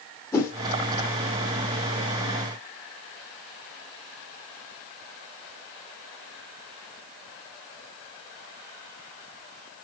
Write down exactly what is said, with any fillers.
(no speech)